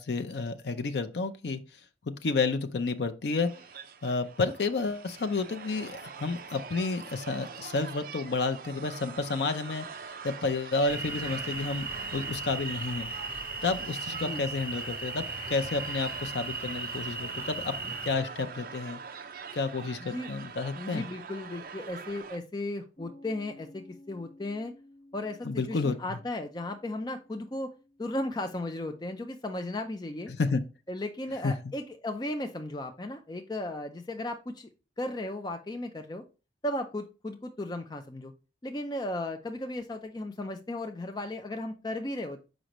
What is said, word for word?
से अ, एग्री करता हूँ कि खुद की वैल्यू तो करनी पड़ती है। अ, पर कई बार ऐसा भी होता है कि हम अपनी स सेल्फ वर्थ तो बढ़ा लेते हैं, कि भाई सम पर समाज हमें या परिवार वाले फिर भी समझते हैं कि हम उ उस काबिल नहीं हैं। तब उस चीज़ को आप कैसे हैंडल करते हैं? तब कैसे अपने आप को साबित करने की कोशिश करते हैं? तब आप क्या स्टेप लेते हैं? क्या कोशिश करते हैं, बता सकते जी, हैं? बिल्कुल देखिए ऐसे ऐसे होते हैं, ऐसे किस्से होते हैं और ऐसा हाँ, बिल्कुल सिचुएशन होते हैं। आता है जहाँ पे हम ना खुद को तुर्रम खा समझ रहे होते हैं, जो कि समझना भी चाहिए। लेकिन अ, एक वे में समझो आप, है ना? एक अ, जैसे अगर आप कुछ कर रहे हो, वाक़ई में कर रहे हो, तब आप खुद खुद को तुर्रम खा समझो। लेकिन अ, कभी-कभी ऐसा होता है कि हम समझते हैं और घर वाले अगर हम कर भी रहे हो